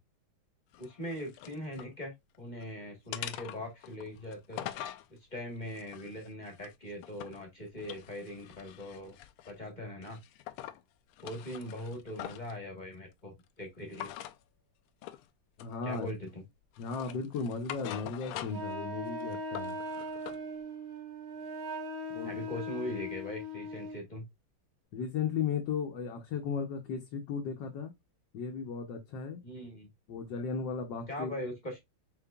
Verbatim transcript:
उसमें एक सीन है नहीं क्या, उन्हें सुने के बॉक्स ले जाकर इस टाइम में विलन ने अटैक किए तो उन्हें अच्छे से फायरिंग कर दो बचाते हैं ना, वो सीन बहुत मज़ा आया भाई मेरे को देखते हुए। हाँ क्या बोलते तुम? हाँ बिल्कुल मज़ेदार मज़ेदार सीन था वो, मूवी भी अच्छा है। अभी कौन सी मूवी देखे भाई रिसेंट से तुम? रिसेंटली मैं तो अक्षय कुमार का केसरी टू देखा था, ये भी बहुत अच्छा है। वो जलियांवाला बाग क्या भाई उसका